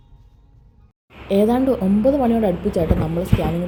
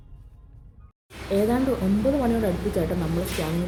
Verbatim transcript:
ഏതാണ്ട് ഒമ്പത് മണിയോട് അടുപ്പിച്ചായിട്ട് നമ്മൾ സ്കാനിങ്